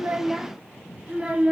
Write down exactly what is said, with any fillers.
Mama. Mama.